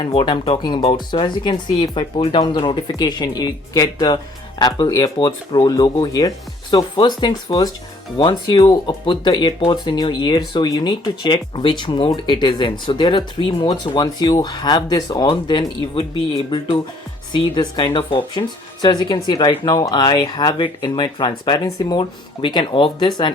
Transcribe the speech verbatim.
and what I'm talking about. So as you can see, if I pull down the notification, you get the Apple AirPods Pro logo here. So first things first, once you put the AirPods in your ear, so you need to check which mode it is in. So there are three modes. Once you have this on, then you would be able to see this kind of options. So as you can see right now, I have it in my transparency mode. We can off this, and